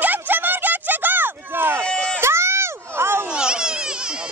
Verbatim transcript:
Gökçe vur, Gökçe go! Go! Oh.